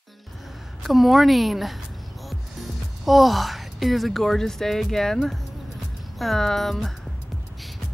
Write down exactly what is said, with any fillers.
Good morning. Oh, it is a gorgeous day again. Um,